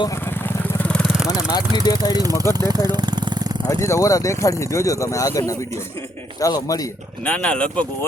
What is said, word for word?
મને માટલી દેખાડી, મગજ દેખાડ્યો, હજી તો ઓરા દેખાડશે, જોજો તમે આગળના વિડીયો. ચાલો મળીએ. ના ના લગભગ